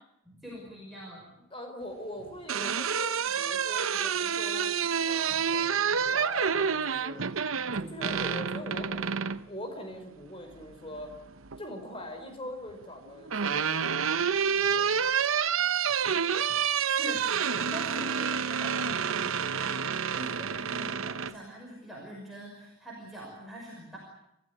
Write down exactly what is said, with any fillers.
就不一样了。呃，我我会，比如说一周，呃，就是我觉得我我肯定是不会，就是说这么快一周就找到一个。像他就是比较认真，他比较他是很大。